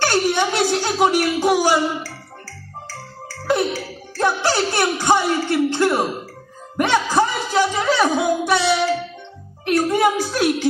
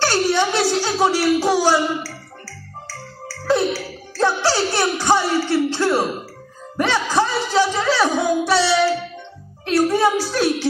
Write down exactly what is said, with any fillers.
第二个是一个人群，你也决定开金口，要来开这这个皇帝，又免死。